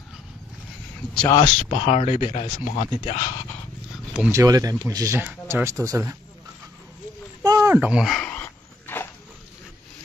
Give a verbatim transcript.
just पहाड़里边来什么你家，蹦极我的点蹦极是，这儿都是的，啊，等会儿。